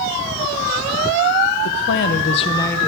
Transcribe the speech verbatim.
The planet is united.